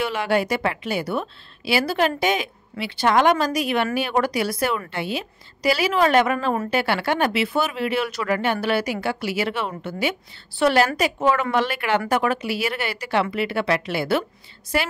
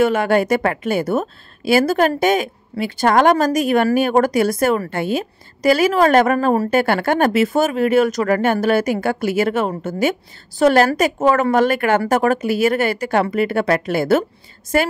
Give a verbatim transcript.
లాగా అయితే పెట్టలేదు, ఎందుకంటే మీకు చాలామంది ఇవన్నీ కూడా తెలిసే ఉంటాయి. తెలియని వాళ్ళు ఎవరైనా ఉంటే కనుక నా బిఫోర్ వీడియోలు చూడండి, అందులో అయితే ఇంకా క్లియర్గా ఉంటుంది. సో లెంత్ ఎక్కువ అవడం వల్ల ఇక్కడ అంతా కూడా క్లియర్గా అయితే కంప్లీట్గా పెట్టలేదు. సేమ్